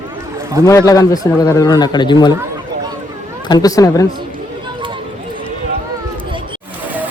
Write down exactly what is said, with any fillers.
జుమ్మలు ఎట్లా కనిపిస్తున్నాయి కదా చూడండి, అక్కడ జుమ్మలు కనిపిస్తున్నాయి ఫ్రెండ్స్.